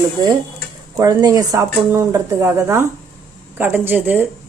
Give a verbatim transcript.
குழந்தைங்க சாப்பிடணுன்றதுக்காக தான் கடைஞ்சது.